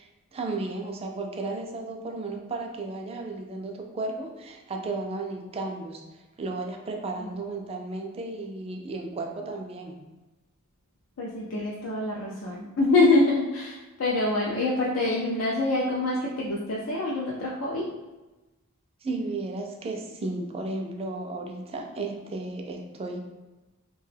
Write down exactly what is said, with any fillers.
También, o sea, cualquiera de esas dos, por lo menos para que vayas habilitando tu cuerpo a que van a venir cambios, lo vayas preparando mentalmente y, y en cuerpo también. Pues sí, tienes toda la razón. Pero bueno, y aparte del gimnasio, ¿hay algo más que te guste hacer? ¿Algún otro hobby? Si vieras que sí, por ejemplo, ahorita este, estoy